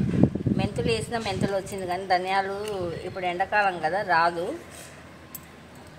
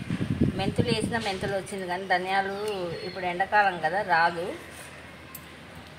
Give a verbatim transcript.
మెంతులు వేసిన మెంతులు వచ్చింది కానీ ధనియాలు ఇప్పుడు ఎండాకాలం కదా రాదు.